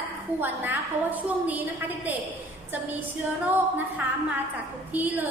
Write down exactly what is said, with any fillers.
ควรนะเพราะว่าช่วงนี้นะคะเด็กๆจะมีเชื้อโรคนะคะมาจากทุกที่เลย